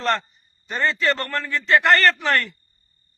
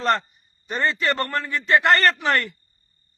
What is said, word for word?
तरी ते बघ म्हणजे ते काय येत नाही.